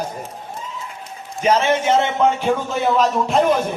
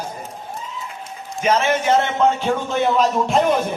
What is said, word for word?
જ્યારે જ્યારે પણ ખેડૂતોએ અવાજ ઉઠાવ્યો છે